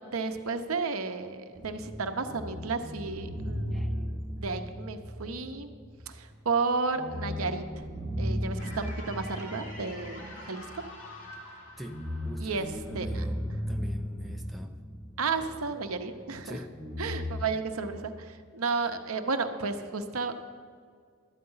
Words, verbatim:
Después de de visitar Mazamitla, sí, mm, de ahí me fui por Nayarit. Eh, ya ves que está un poquito más arriba de Jalisco. Sí, justo. Y este. También está. Ah, sí, está en Nayarit. Sí. Vaya, qué sorpresa. No, eh, bueno, pues justo